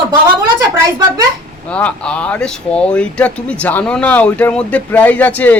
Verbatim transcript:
বাবা বলেছে প্রাইস বাঁধবে। আরে ওইটা তুমি জানো না, ওইটার মধ্যে প্রাইস আছে।